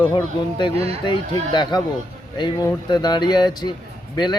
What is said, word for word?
প্রহর গুনতে গুনতেই ঠিক দেখাবো। এই মুহূর্তে দাঁড়িয়ে আছি বেলে